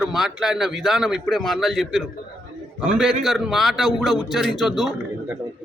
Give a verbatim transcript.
మాట్లాడిన విధానం ఇప్పుడే మా అన్నలు చెప్పారు. అంబేద్కర్ మాట కూడా ఉచ్చరించొద్దు,